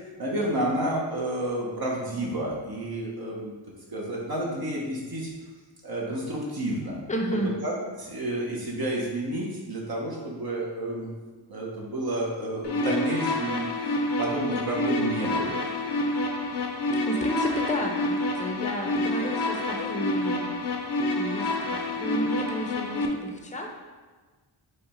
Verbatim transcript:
Наверно, она, э, правдива и, э, так сказать, надо к ней отнестись, э, конструктивно. Мгм. Попытаться, э, и себя изменить для того, чтобы, эм, это было, э, в дальнейшем подобных проблем не было. В принципе, да. Вот я говорю всё с тобой, мне немножко мне, конечно, немножко легче.